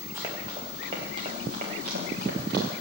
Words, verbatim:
(no speech)